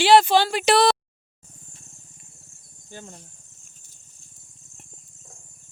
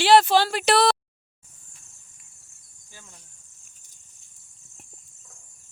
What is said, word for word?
ಅಯ್ಯೋ ಫೋನ್ ಬಿಟ್ಟು